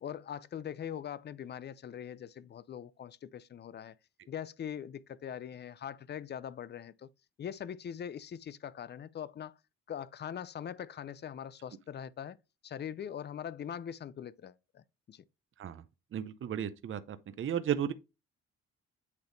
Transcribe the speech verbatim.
और आजकल देखा ही होगा आपने बीमारियाँ चल रही है, जैसे बहुत लोगों को कॉन्स्टिपेशन हो रहा है, जी, गैस की दिक्कतें आ रही हैं, हार्ट अटैक ज़्यादा बढ़ रहे हैं, तो ये सभी चीज़ें इसी चीज़ का कारण है। तो अपना क खाना समय पे खाने से हमारा स्वस्थ रहता है, शरीर भी और हमारा दिमाग भी संतुलित रहता है। जी। हाँ, हाँ। नहीं बिल्कुल बड़ी अच्छी बात आपने कही और ज़रूरी